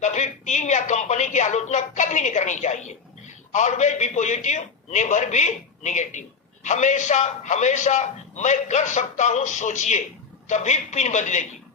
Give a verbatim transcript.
कभी टीम या कंपनी की आलोचना कभी नहीं करनी चाहिए। Always be positive, never be negative. हमेशा हमेशा मैं कर सकता हूं सोचिए, तभी पिन बदलेगी।